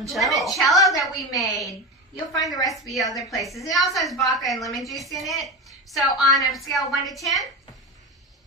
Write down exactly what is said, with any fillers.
limoncello that we made. You'll find the recipe other places. It also has vodka and lemon juice in it. So on a scale of one to ten,